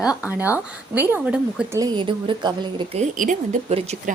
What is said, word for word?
ஆனால் வீராவோட முகத்தில் ஏதோ ஒரு கவலை இருக்குது. இதை வந்து புரிஞ்சுக்கிறாங்க.